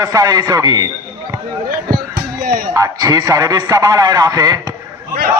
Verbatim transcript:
Service होगी, अच्छी service संभाला है राफे।